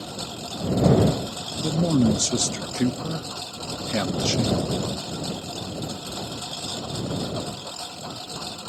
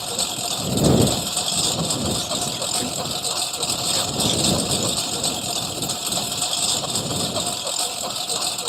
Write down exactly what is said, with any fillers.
Good morning, sister people. Captain.